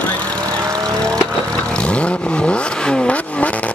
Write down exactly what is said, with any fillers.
(no speech)